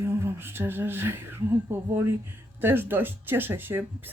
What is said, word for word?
Powiem wam szczerze, że już mu powoli też dość cieszę się.